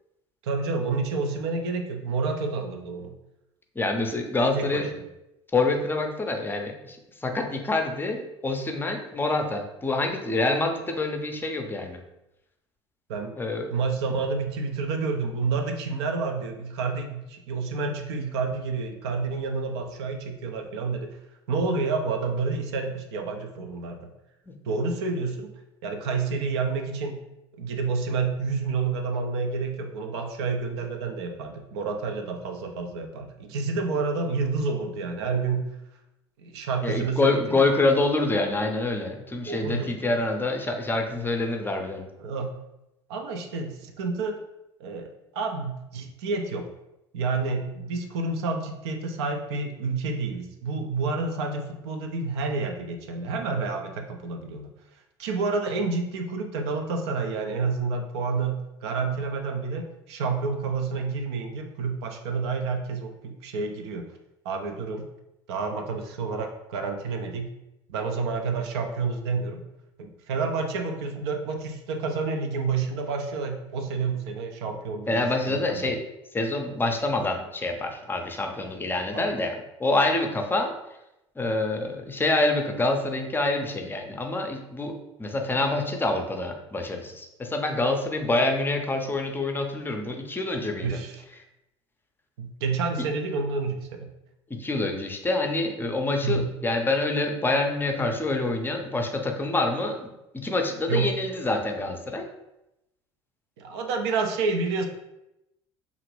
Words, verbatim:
Tabii canım, onun için Osimhen'e gerek yok. Morata da alırdı onu. Yani mesela Galatasaray'ın forvetlere baksana, yani sakat Icardi, Osimhen, Morata. Bu hangisi? Real Madrid'de böyle bir şey yok yani. Ben ee, maç zamanı bir Twitter'da gördüm. Bunlarda kimler var diyor. Icardi, Osimhen çıkıyor, Icardi geliyor. Icardi'nin yanına Batshuayi çekiyorlar falan dedi. Ne oluyor ya, bu adamları ishal etmişti yabancı forumlarda. Doğru söylüyorsun. Yani Kayseri'yi yenmek için gidip Osimhen yüz milyonluk adam almaya gerek yok. Bunu Batshuayi göndermeden de yapardık. Morata'yla da fazla fazla yapardık. İkisi de bu arada yıldız olurdu yani. Her gün şarkısını yani gol, gol kralı olurdu yani, aynen öyle. Tüm şeyde T T Arena'da şarkısı söylenir harbiden. Ama işte sıkıntı e, abi ciddiyet yok. Yani biz kurumsal ciddiyete sahip bir ülke değiliz. Bu bu arada sadece futbolda değil, her yerde geçerli. Hemen rehavete kapılabiliyorlar. Ki bu arada en ciddi kulüp de Galatasaray, yani en azından puanı garantilemeden bile şampiyonluk havasına girmeyin diye kulüp başkanı dahil herkes o bir şeye giriyor. Abi durun, daha matematiksel olarak garantilemedik. Ben o zamana kadar şampiyonuz demiyorum. Fenerbahçe'ye bakıyorsun, dört maç üst üste kazanıyor, ligin başında başlıyorlar. O sene bu sene şampiyon. Fenerbahçe'de de şey, sezon başlamadan şey yapar abi, şampiyonluk ilan eder de o ayrı bir kafa. Ee, şey ayrı bir kafa. Galatasaray'ınki ayrı bir şey yani. Ama bu mesela Fenerbahçe de Avrupa'da başarısız. Mesela ben Galatasaray'ın Bayern Münih'e karşı oynadığı oyunu hatırlıyorum. Bu iki yıl önce miydi? Geçen sene değil, ondan önceki sene. İki yıl önce işte, hani o maçı, yani ben öyle Bayern Münih'e karşı öyle oynayan başka takım var mı? İki maçta da Yok. yenildi zaten Galatasaray. Ya o da biraz şey biliyorsun.